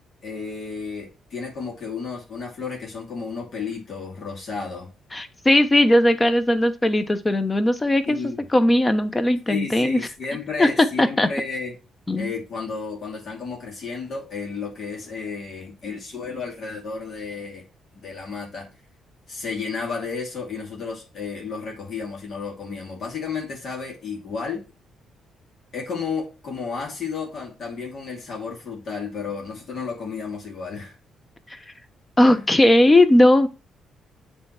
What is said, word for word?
eh, tiene como que unos, unas flores que son como unos pelitos rosados. Sí, sí, yo sé cuáles son los pelitos, pero no, no sabía que eso se Sí, comía, nunca lo sí, intenté. sí, siempre, siempre eh, cuando, cuando están como creciendo, eh, lo que es eh, el suelo alrededor de, de la mata se llenaba de eso y nosotros eh, lo recogíamos y no lo comíamos. Básicamente sabe igual. Es como, como ácido con- también con el sabor frutal, pero nosotros no lo comíamos igual. Ok, no.